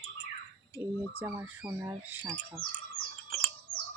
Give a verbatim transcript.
এই হচ্ছে আমার সোনার শাঁখা।